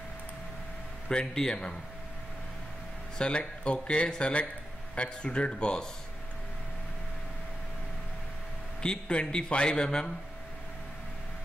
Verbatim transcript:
twenty millimeters. Select OK, select extruded boss. Keep twenty-five millimeters